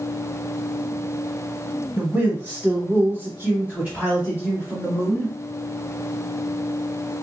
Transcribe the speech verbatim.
The will still rules the cubes which piloted you from the moon.